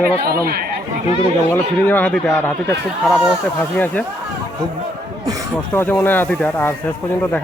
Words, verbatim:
কারণ কিন্তু জঙ্গলে ফিরে যাওয়া হাতিটা, আর হাতিটা খুব খারাপ অবস্থায় ফাঁসি আছে, খুব কষ্ট আছে মনে হয় হাতিটার, আর শেষ পর্যন্ত দেখা